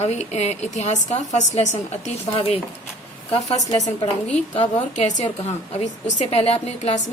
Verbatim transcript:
अभी इतिहास का फर्स्ट लेसन अतीत भाग एक का फर्स्ट लेसन पढ़ाऊंगी, कब और कैसे और कहाँ। अभी उससे पहले आपने क्लास में